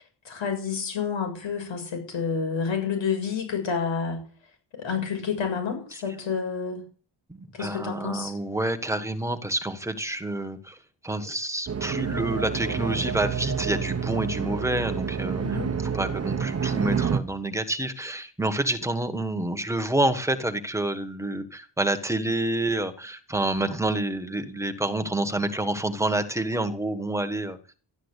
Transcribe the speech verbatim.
tradition un peu, enfin cette, heu, règle de vie que t'a inculqué ta maman? Ça te qu'est-ce que tu en Ben, penses? ouais, carrément, parce qu'en fait, je enfin, s plus le la technologie va vite, il y a du bon et du mauvais, hein, donc heu, faut pas non plus tout mettre, heu, dans le négatif. Mais en fait, j'ai tendance on je le vois, en fait, avec, heu, le bah, la télé, heu, enfin, maintenant les les les parents ont tendance à mettre leur enfant devant la télé, en gros, bon allez, heu